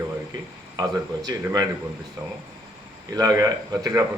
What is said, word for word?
వారికి హాజరుపరిచి రిమాండ్కి పంపిస్తాము. ఇలాగ పత్రికా